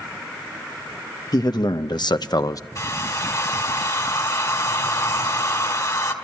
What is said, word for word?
He had learned, as such fellows